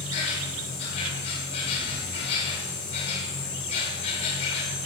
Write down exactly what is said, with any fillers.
(no speech)